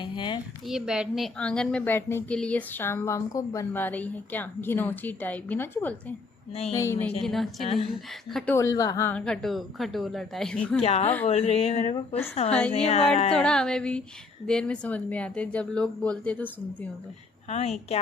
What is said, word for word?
हैं। ये बैठने आंगन में बैठने के लिए शाम वाम को बनवा रही है क्या, घिनौची टाइप, घिनौची बोलते हैं? नहीं नहीं नहीं घिनौची नहीं, खटोलवा, हाँ खटो खटोला टाइप। क्या बोल रही है, मेरे को कुछ समझ हाँ, नहीं आ रहा है। ये वर्ड थोड़ा हमें भी देर में समझ में आते हैं, जब लोग बोलते हैं तो सुनती हूँ। हाँ ये क्या